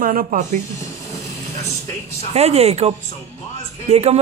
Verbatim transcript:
Mano, papi. Hey, Jacob. Jacob